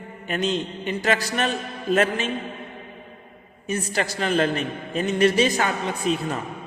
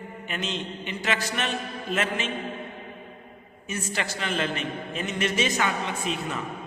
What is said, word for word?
यानी instructional learning, instructional learning यानी निर्देशात्मक सीखना।